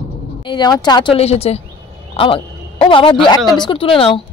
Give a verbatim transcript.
এই যে আমার চা চলে এসেছে। আমার ও বাবা, দুই একটা বিস্কুট তুলে নাও।